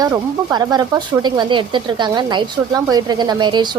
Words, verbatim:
ரொம்ப பரபரப்பாக ஷூட்டிங் வந்து எடுத்துகிட்டு இருக்காங்க. நைட் ஷூட்லாம் போயிட்டுருக்கு இந்த மேரேஜ் ஷூட்.